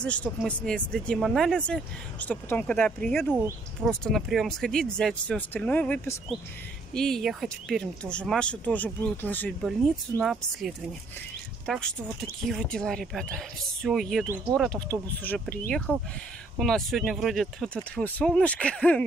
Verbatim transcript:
чтобы мы с ней сдадим анализы, чтобы потом, когда я приеду, просто на прием сходить, взять все остальное, выписку и ехать в Пермь тоже. Машу тоже будут ложить в больницу на обследование. Так что вот такие вот дела, ребята. Все, еду в город, автобус уже приехал. У нас сегодня вроде тут вот солнышко.